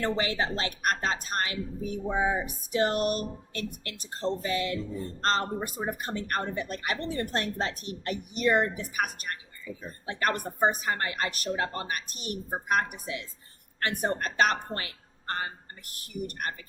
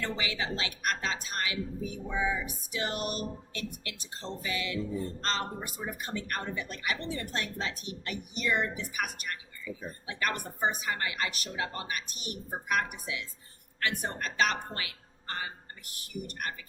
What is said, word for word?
in a way that, like, at that time we were still in, into COVID. Mm-hmm. Uh, we were sort of coming out of it. Like, I've only been playing for that team a year this past January. Okay. Like, that was the first time I, I showed up on that team for practices. And so at that point, um, I'm a huge advocate